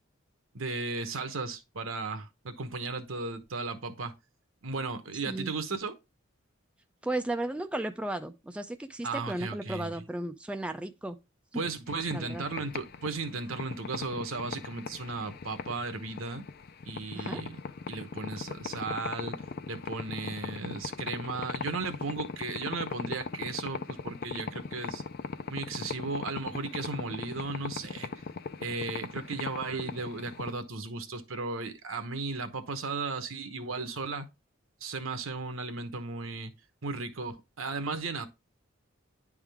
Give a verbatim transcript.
de salsas para acompañar a todo- toda la papa. Bueno, ¿y a ti te Sí. gusta eso? Pues la verdad nunca lo he probado. O sea, sé que existe, Ah, pero ok, nunca lo he ok, probado, ok. pero suena rico, Puedes, puedes la verdad. intentarlo en tu, puedes intentarlo en tu caso, o sea, básicamente es una papa hervida Ajá. y, y le pones sal, le pones crema. Yo no le pongo que, yo no le pondría queso, pues porque ya creo que es muy excesivo. A lo mejor y queso molido, no sé. Eh, creo que ya va ahí de, de acuerdo a tus gustos, pero a mí la papa asada así igual sola se me hace un alimento muy, muy rico. Además llena.